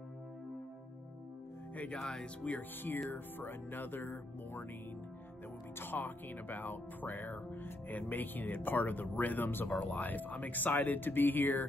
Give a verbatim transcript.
Hey guys, we are here for another morning that we'll be talking about prayer and making it part of the rhythms of our life. I'm excited to be here.